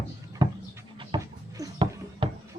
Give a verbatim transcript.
(no speech)